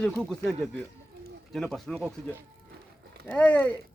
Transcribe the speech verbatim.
Kuku senge pia. Jana pasuna kwa kusije. Eh